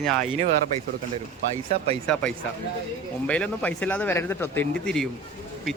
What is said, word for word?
ഞാൻ അതിന് വേറെ പൈസ കൊടുക്കേണ്ടി വരും. പൈസ പൈസ പൈസ. മുംബൈയിലൊന്നും പൈസ ഇല്ലാതെ വരരുത് കേട്ടോ, തെണ്ടി തിരിയും.